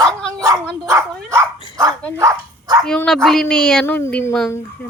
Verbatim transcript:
Ang hangin yung andun ko. Yung nabili ni ano, hindi mang